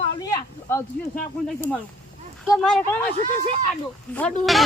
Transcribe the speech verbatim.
આલિયા અધ્ય સાકું નહીં તમારું તો મારે કામ શું છે આડો આડો